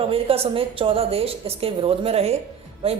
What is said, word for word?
America समेत चौदह देश इसके विरोध में रहे। वहीं